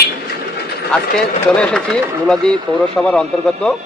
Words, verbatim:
আজকে চলে এসেছি নুলাদি পৌরসভার অন্তর্গত